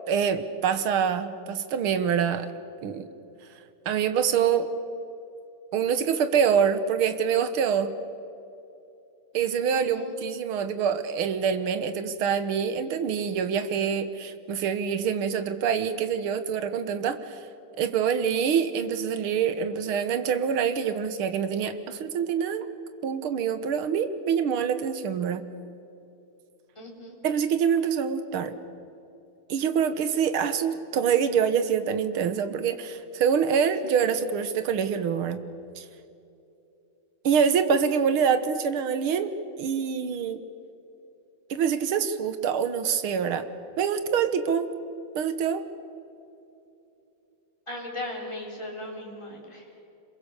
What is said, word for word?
Eh, pasa, pasa también, ¿verdad? Mm, A mí me pasó, uno sí que fue peor, porque este me gosteó. Ese me dolió muchísimo, tipo, el del men, este que estaba de mí, entendí, yo viajé, me fui a vivir seis meses a otro país, qué sé yo, estuve re contenta. Después volví, empecé a salir, empecé a engancharme con alguien que yo conocía, que no tenía absolutamente nada común conmigo, pero a mí me llamó la atención, ¿verdad? Ujú. Después sí que ya me empezó a gustar. Y yo creo que se asustó de que yo haya sido tan intensa, porque según él, yo era su crush de colegio luego, ¿verdad? Y a veces pasa que vos le das atención a alguien y, y parece que se asusta o no sé, ¿verdad? Me gustó el tipo, me gustó. A mí también me hizo lo mismo.